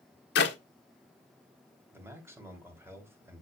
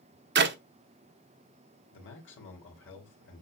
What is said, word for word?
The maximum of health and